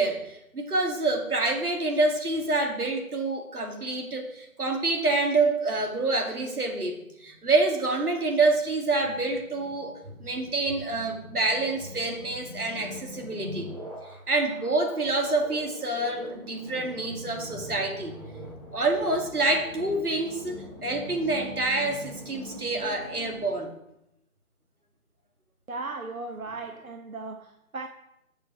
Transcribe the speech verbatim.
because uh, private industries are built to complete compete and uh, grow aggressively, whereas government industries are built to maintain uh, balance, fairness, and accessibility. And both philosophies serve different needs of society, almost like two wings helping the entire system stay uh, airborne. Yeah, you're right. And the